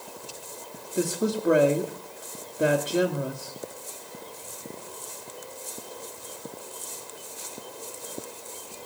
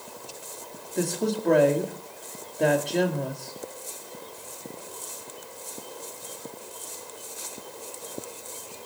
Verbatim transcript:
This was brave, that generous.